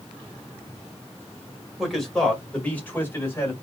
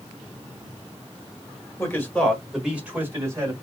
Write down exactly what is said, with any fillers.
Quick as thought, the beast twisted his head